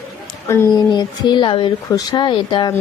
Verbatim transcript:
নিয়ে নিয়েছি লাউয়ের খোসা, এটা